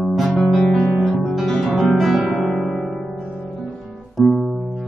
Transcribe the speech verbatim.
(no speech)